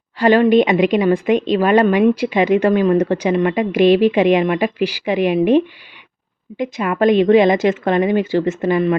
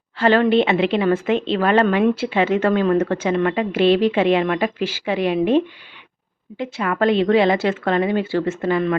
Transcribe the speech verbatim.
Hello అండి, అందరికీ నమస్తే. ఇవాళ మంచి కర్రీతో మేము ముందుకు వచ్చానమాట. గ్రేవీ కర్రీ అనమాట, ఫిష్ కర్రీ అండి. అంటే చేపల ఎగురు ఎలా చేసుకోవాలనేది మీకు చూపిస్తున్నాను అనమాట.